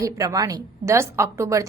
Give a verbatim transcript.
પ્રમાણે દસ ઓક્ટોબર